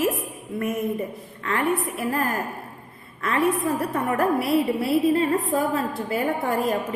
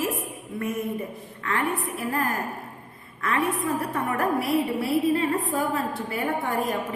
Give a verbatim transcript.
is maid. Alice என்ன Alice வந்து தன்னோட maid maidனா என்ன servant வேலைக்காரி அப்படி